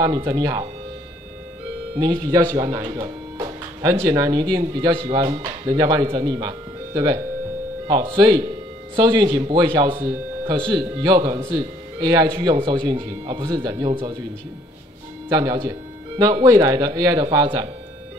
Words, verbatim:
帮你整理好，你比较喜欢哪一个？很简单，你一定比较喜欢人家帮你整理嘛，对不对？好，所以搜寻引擎不会消失，可是以后可能是 A I 去用搜寻引擎，而不是人用搜寻引擎，这样了解？那未来的 A I 的发展，